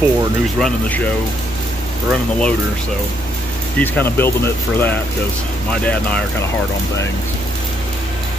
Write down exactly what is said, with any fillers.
Ford, who's running the show, running the loader, so he's kind of building it for that, because my dad and I are kind of hard on things.